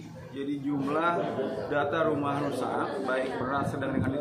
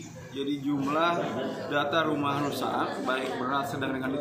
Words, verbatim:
Jadi jumlah data rumah rusak baik berat sedang dengan